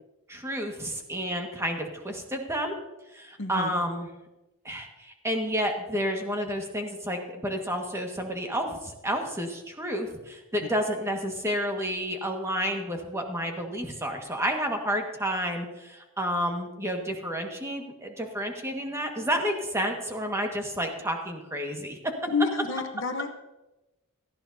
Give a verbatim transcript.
truths and kind of twisted them. Mhm. Um, and yet there's one of those things, it's like, but it's also somebody else else's truth that doesn't necessarily align with what my beliefs are. So I have a hard time, um, you know, differentiating differentiating that. Does that make sense, or am I just like talking crazy? No, that that